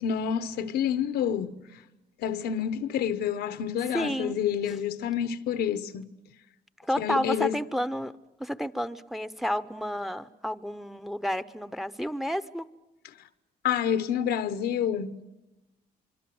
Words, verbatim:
Nossa, que lindo! Deve ser muito incrível. Eu acho muito legal essas Sim. ilhas, justamente por isso. Que Total. Você eles tem plano você tem plano de conhecer alguma algum lugar aqui no Brasil mesmo? Ai, aqui no Brasil